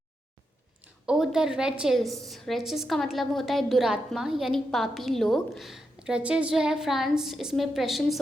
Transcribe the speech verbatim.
ओ the रेचेस, रेचेस का मतलब होता है दुरात्मा यानी पापी लोग। रेचेस जो है फ्रांस, इसमें प्रशन